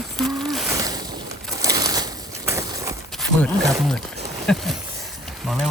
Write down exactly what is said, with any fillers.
มืดครับมืด